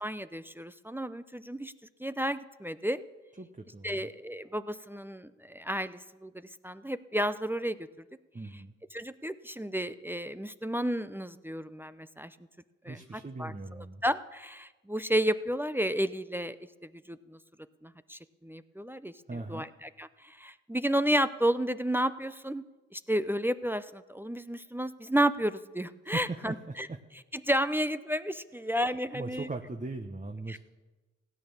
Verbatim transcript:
İspanya'da yaşıyoruz falan ama benim çocuğum hiç Türkiye'ye daha gitmedi. Çok kötü İşte, ama. eee, babasının, eee, ailesi Bulgaristan'da. Hep yazları oraya götürdük. Hı hı. E, çocuk diyor ki şimdi, eee, "Müslümanız." diyorum ben mesela şimdi çocuk, eee, Hiçbir haç şey var bilmiyor ama. sınıfta. Bu şey yapıyorlar ya eliyle, işte, vücuduna, suratına haç şeklinde yapıyorlar ya, Hı işte, dua hı. ederken. Bir gün onu yaptı. "Oğlum" dedim, "Ne yapıyorsun?" İşte, "Öyle yapıyorlar sınıfta." "Oğlum biz Müslümanız, biz ne yapıyoruz?" diyor. Hiç camiye gitmemiş ki yani, Ama çok hani. haklı değil mi? Anlık.